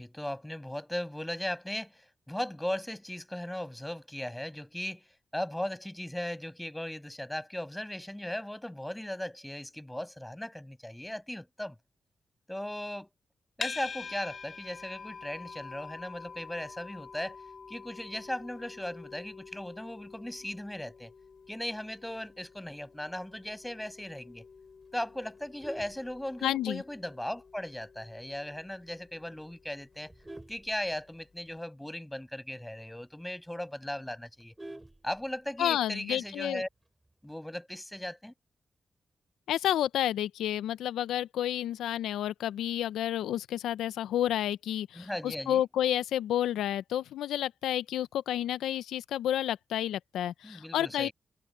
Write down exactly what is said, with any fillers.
ये तो आपने बहुत बोला जाए आपने बहुत गौर से इस चीज़ को है ना ऑब्ज़र्व किया है जो कि अ, बहुत अच्छी चीज़ है जो कि एक और ये दर्शाता है आपकी ऑब्ज़र्वेशन जो है वो तो बहुत ही ज़्यादा अच्छी है, इसकी बहुत सराहना करनी चाहिए, अति उत्तम। तो वैसे आपको क्या लगता है कि जैसे अगर कोई ट्रेंड चल रहा हो, है ना? मतलब कई बार ऐसा भी होता है कि कुछ जैसे आपने मतलब शुरुआत में बताया कि कुछ लोग होते हैं वो बिल्कुल अपनी सीध में रहते हैं, कि नहीं हमें तो इसको नहीं अपनाना, हम तो जैसे हैं वैसे ही रहेंगे। तो आपको लगता है कि जो ऐसे लोग हैं उनके हाँ ऊपर कोई जी। या कोई दबाव पड़ जाता है या है ना जैसे कई बार लोग ही कह देते हैं कि क्या यार तुम इतने जो है बोरिंग बन करके रह रहे हो, तुम्हें थोड़ा बदलाव लाना चाहिए। आपको लगता है कि एक हाँ, तरीके से जो देखिए है वो मतलब पिस से जाते हैं? ऐसा होता है देखिए, मतलब अगर कोई इंसान है और कभी अगर उसके साथ ऐसा हो रहा है कि हाँ जी, हाँ जी। उसको कोई ऐसे बोल रहा है, तो फिर मुझे लगता है कि उसको कहीं न कहीं इस चीज़ का बुरा लगता ही लगता है। और बिल्कुल कहीं सही।